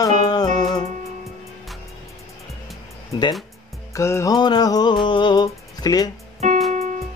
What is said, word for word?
then कल हो ना हो, इसके लिए